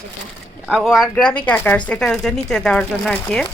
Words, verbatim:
আর গ্রামিক আকাশ, এটা হচ্ছে নিচে দেওয়ার জন্য আর কি।